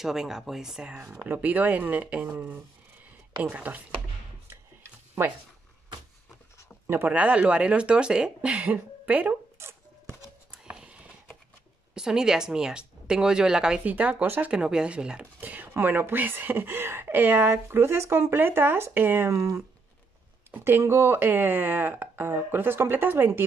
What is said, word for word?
Yo, venga, pues eh, lo pido en, en, en catorce. Bueno, no por nada, lo haré los dos, ¿eh? Pero son ideas mías. Tengo yo en la cabecita cosas que no voy a desvelar. Bueno, pues eh, cruces completas. Eh, tengo eh, uh, cruces completas veintidós.